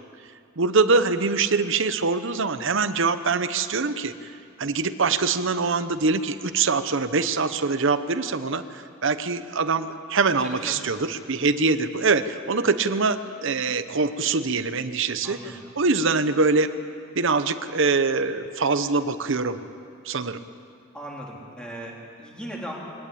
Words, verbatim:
Burada da hani bir müşteri bir şey sorduğu zaman hemen cevap vermek istiyorum ki hani gidip başkasından o anda diyelim ki üç saat sonra beş saat sonra cevap verirsem ona belki adam hemen almak istiyordur. Bir hediyedir bu. Evet, onu kaçırma e, korkusu diyelim, endişesi. O yüzden hani böyle birazcık e, fazla bakıyorum sanırım. Anladım. Ee, yine de